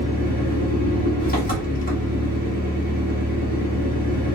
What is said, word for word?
(no speech)